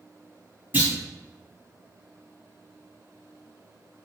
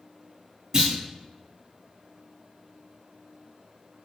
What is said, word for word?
(no speech)